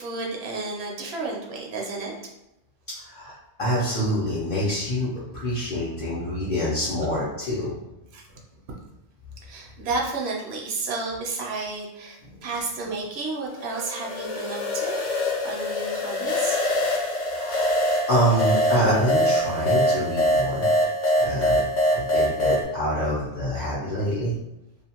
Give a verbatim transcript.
food in a different way, doesn't it? Absolutely makes you appreciate the ingredients more too. Definitely. So, beside pasta making, what else have you been up to? Any hobbies? Um, I- I've been trying to read more. Uh, I've been a bit out of the habit lately.